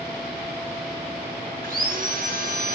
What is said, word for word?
(no speech)